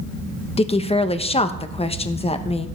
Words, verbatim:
Dickie fairly shot the questions at me.